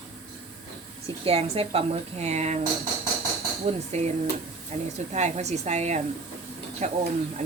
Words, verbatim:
สิแกงใส่ปลาหมึกแห้งวุ้นเส้นอันนี้สุดท้ายเขาสิใส่ชะอม